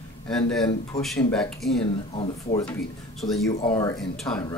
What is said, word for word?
and then pushing back in on the fourth beat so that you are in time, right?